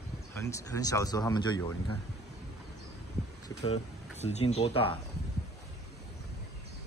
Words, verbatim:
很很小的时候他们就有，你看这颗直径多大。